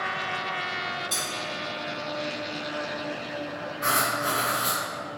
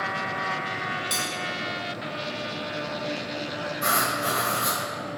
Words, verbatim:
(no speech)